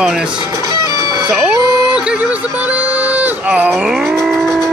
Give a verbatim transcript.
bonus. So, oh, can you give us the bonus? Oh.